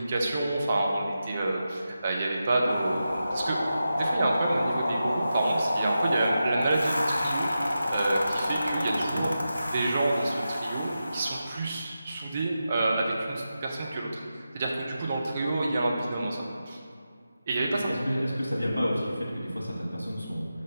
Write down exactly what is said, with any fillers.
Enfin, on était, heu heu, il y avait pas de parce que des fois, il y a un problème au niveau des groupes, par exemple, c'est un peu il y a la maladie du trio, heu, qui fait qu'il y a toujours des gens dans ce trio qui sont plus soudés, heu, avec une s personne que l'autre. C'est-à-dire que du coup, dans le trio, il y a un binôme en somme et il y avait pas ça. Est-ce que est-ce que ça vient pas aussi du fait que des fois certaines personnes sont